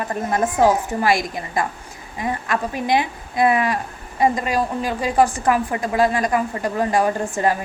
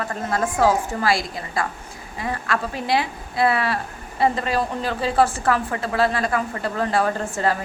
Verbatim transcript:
മാത്രമല്ല നല്ല സോഫ്റ്റും ആയിരിക്കണം കേട്ടോ. അപ്പോൾ പിന്നെ എന്താ പറയുക, ഉണ്ണികൾക്ക് കുറച്ച് കംഫർട്ടബിൾ നല്ല കംഫർട്ടബിൾ ഉണ്ടാവുക ഡ്രസ്സ് ഇടാൻ വേണ്ടി.